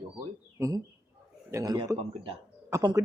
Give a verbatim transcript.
Johor. Mm-hmm. Jangan lupa. Apam Kedah. Apam Kedah.